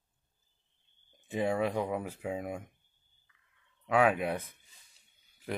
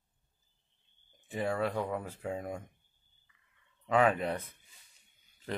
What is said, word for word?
Yeah, I really hope I'm just paranoid. Alright, guys.